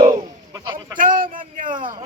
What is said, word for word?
आमच्या मागण्या